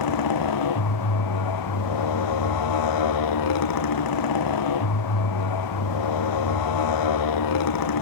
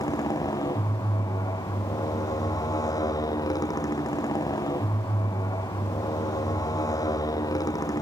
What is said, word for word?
(no speech)